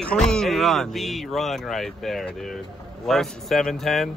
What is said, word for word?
Clean a run. B run right there, dude. Low seven ten.